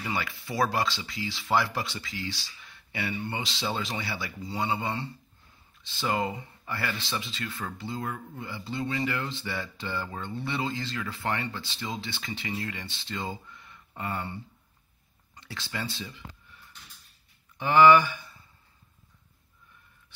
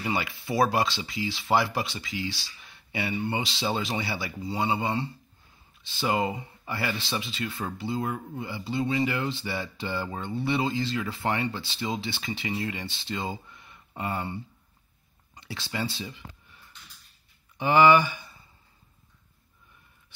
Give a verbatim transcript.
even like four bucks a piece, five bucks a piece, and most sellers only had like one of them. So I had to substitute for bluer, uh, blue windows that uh, were a little easier to find, but still discontinued and still um, expensive. Uh,